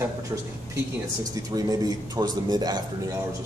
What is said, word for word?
temperatures peaking at sixty-three, maybe towards the mid-afternoon hours